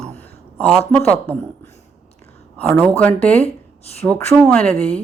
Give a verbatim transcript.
ఆత్మతత్వము అణువు కంటే సూక్ష్మమైనది